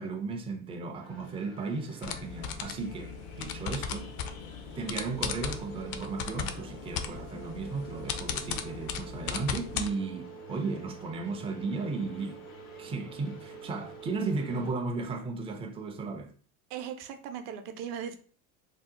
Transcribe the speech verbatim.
un mes entero a conocer el país, estará genial. Así que, dicho esto, te enviaré un correo con toda la información. Tú si quieres puedes hacer lo mismo, te lo dejo que sí quieres más adelante. Y, oye, nos ponemos al día y... ¿quién, quién, o sea, ¿quién nos dice que no podamos viajar juntos y hacer todo esto a la vez? Es exactamente lo que te iba a decir.